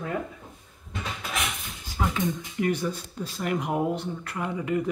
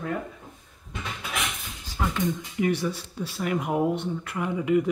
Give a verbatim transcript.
I can use this, the same holes and try to do this.